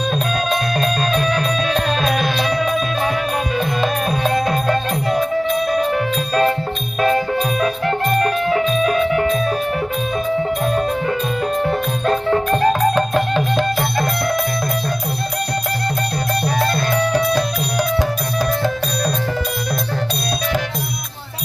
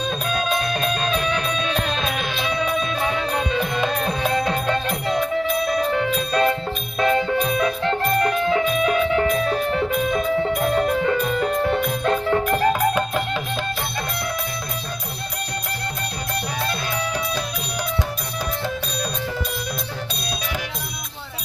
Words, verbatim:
(no speech)